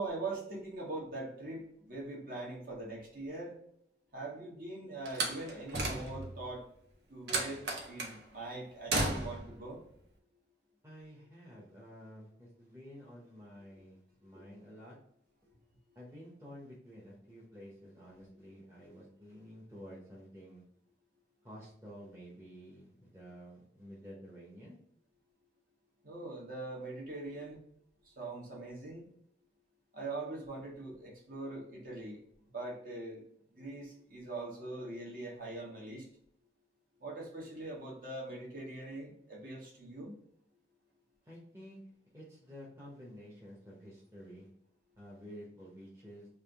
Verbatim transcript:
So I was thinking about that trip where we're planning for the next year. Have you given, uh, given any more thought to where we might actually want to go? I have. Uh, it's been on my mind a lot. I've been torn between a few places, honestly. I was leaning towards something coastal, maybe the Mediterranean. Oh, the Mediterranean sounds amazing. I always wanted to explore Italy, but uh, Greece is also really high on my list. What especially about the Mediterranean appeals to you? I think it's the combinations of history, uh, beautiful beaches,